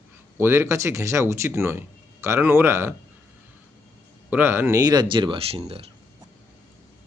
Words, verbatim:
ওদের কাছে ঘেঁষা উচিত নয়, কারণ ওরা ওরা নেই রাজ্যের বাসিন্দার।